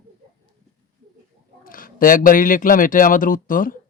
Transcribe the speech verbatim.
তো একবারই লিখলাম, এটাই আমাদের উত্তর।